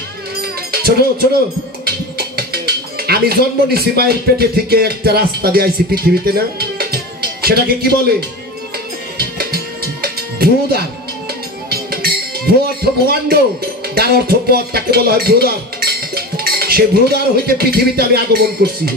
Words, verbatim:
ছোট ছোট আমি জন্ম নিছি মায়ের পেটে থেকে একটা রাস্তা দিয়ে আইছি পৃথিবীতে না, সেটাকে কি বলে? ভূদ্বার। ভূ অর্থ ভূখণ্ড, দ্বার অর্থ পথ, তাকে বলা হয় ভূদ্বার। সে ভূদ্বার হইতে পৃথিবীতে আমি আগমন করছি।